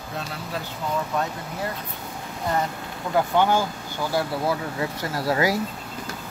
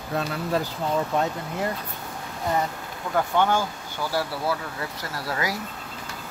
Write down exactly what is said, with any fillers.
And then get a smaller pipe in here and put a funnel so that the water drips in as a rain.